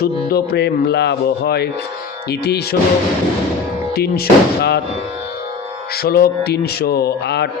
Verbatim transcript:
শুদ্ধ প্রেম লাভ হয়। ইতি শ্লোক তিনশো সাত শ্লোক তিনশো আট।